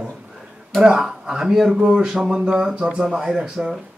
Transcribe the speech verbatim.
र हामीहरूको सम्बन्ध चर्चामा आइरहेको छ।